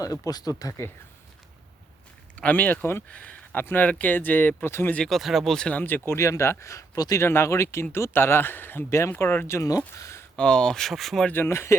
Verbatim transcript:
প্রস্তুত থাকে। আমি এখন আপনাকে যে প্রথমে যে কথাটা বলছিলাম যে কোরিয়ানরা প্রতিটা নাগরিক কিন্তু তারা ব্যায়াম করার জন্য সবসময়ের জন্য